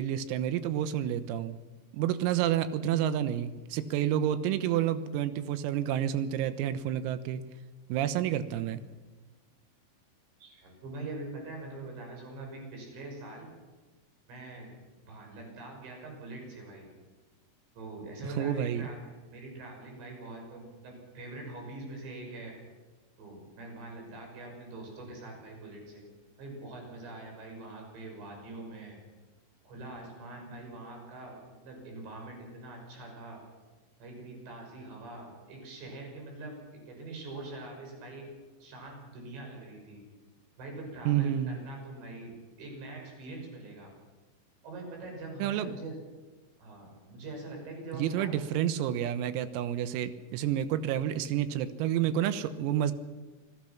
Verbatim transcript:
List है मेरी, तो वो सुन लेता हूँ, बट उतना ज़्यादा उतना ज़्यादा नहीं। जैसे कई लोग होते नहीं कि वो लोग ट्वेंटी फोर सेवन गाने सुनते रहते हैं हेडफोन लगा के, वैसा नहीं करता मैं। अच्छा, तो भाई अभी पता है मैं तुम्हें बताना चाहूंगा, अभी पिछले साल मैं वहाँ लद्दाख गया था बुलेट से भाई। तो ऐसे पता है ओ मेरी भाई। ट्रा मेरी ट्रैवलिंग भाई बहुत मतलब फेवरेट हॉबीज में से एक है। तो मैं वहाँ लद्दाख गया अपने दोस्तों के साथ भाई बुलेट से। भाई बहुत मजा आया भाई, वहाँ पे वादियों में खुला आसमान भाई, वहाँ का मतलब इन्वायरमेंट इतना अच्छा था भाई, इतनी ताजी हवा, एक शहर के मतलब एक कहते नहीं शोर शराबे से भाई एक शांत दुनिया लग रही थी भाई। तो ट्रैवल हम्म। करना तुम भाई एक नया एक्सपीरियंस मिलेगा। और भाई पता है जब हम मतलब मुझे हाँ मुझे ऐसा लगता है कि जब हम ये थोड़ा ट्रैवल डिफरेंस हो गया, मैं कहता हूँ। जैसे जैसे मेरे को ट्रैवल इसलिए नहीं अच्छा लगता क्योंकि मेरे को ना शो- वो मज